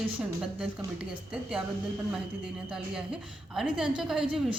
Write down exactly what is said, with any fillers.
बद्दल कमिटी असते त्याबद्दल पण माहिती देण्यात आली आहे आणि त्यांच्या काही जे